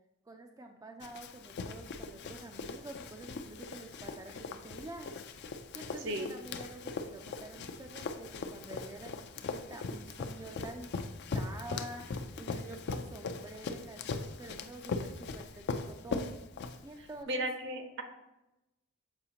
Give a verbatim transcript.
cosas que han pasado con otros, con otros amigos, cosas incluso que les pasaron en ese viaje. Entonces sí. Una amiga nos empezó a contar una historia de que cuando ella era chiquita, un señor la visitaba, un señor con sombrero, las cosas, pero no, súper, súper pequeño todo. Y entonces... Mira que